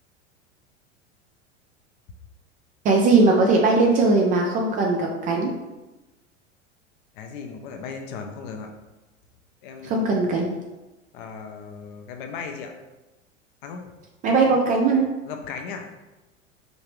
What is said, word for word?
Cái gì mà có thể bay lên trời mà không cần cặp cánh? Cái gì mà có thể bay lên trời mà không cần ạ? Không Em cần cánh. ờ, cái máy bay gì ạ? À không, Máy bay có cánh mà. gập cánh à?